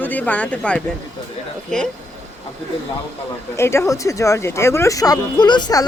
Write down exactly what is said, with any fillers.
দিয়ে বানাতে পারবেন। ওকে, এটা হচ্ছে জর্জেট। এগুলো সবগুলো